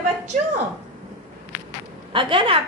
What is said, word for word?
बच्चों, अगर आप